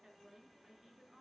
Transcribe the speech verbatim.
At length I even